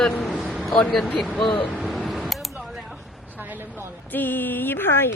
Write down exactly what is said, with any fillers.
เงินโอนเงินผิดเวอร์เริ่มร้อนแล้วใช่เริ่มร้อนแล้วจียี่ห้า